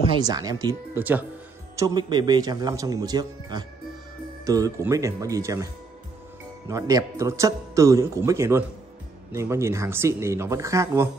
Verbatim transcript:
hay giá này em tín, được chưa? Chốt mic bê bê cho em năm trăm nghìn một chiếc. À, từ củ mic này bác nhìn cho em này, nó đẹp, nó chất từ những củ mic này luôn. Nên bác nhìn hàng xịn thì nó vẫn khác đúng không?